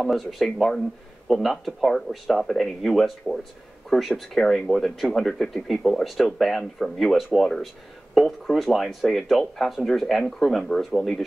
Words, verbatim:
or Saint Martin will not depart or stop at any U S ports. Cruise ships carrying more than two hundred fifty people are still banned from U S waters. Both cruise lines say adult passengers and crew members will need to